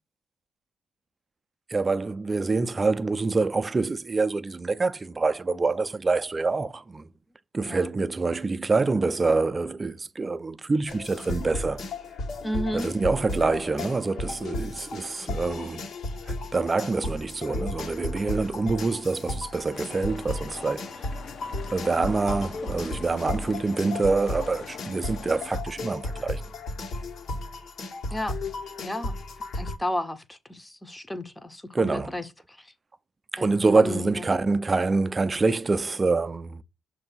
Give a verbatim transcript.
Ja, weil wir sehen's halt, wo's uns halt aufstößt, ist eher so in diesem negativen Bereich, aber woanders vergleichst du ja auch. Hm, gefällt mir zum Beispiel die Kleidung besser? Äh, ist ähm, fühle ich mich da drin besser? Ja, das Mhm. sind ja auch Vergleiche, ne? Also, das ist ist, ähm da merken wir's nur nicht so, ne? Sondern wir wählen dann unbewusst das, was uns besser gefällt, was uns vielleicht, äh, wärmer äh, sich wärmer anfühlt im Winter, aber sch wir sind ja faktisch immer am Vergleichen. Ja, ja, eigentlich dauerhaft. Das das stimmt, da hast du komplett Genau. recht. Und insoweit ist es nämlich Ähm, ja. kein kein kein schlechtes, ähm